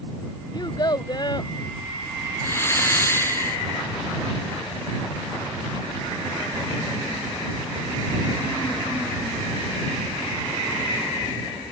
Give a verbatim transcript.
You go, girl.